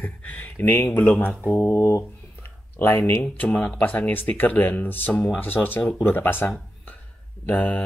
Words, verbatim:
Ini belum aku lining, cuma aku pasangin stiker dan semua aksesorisnya udah tak pasang. Dan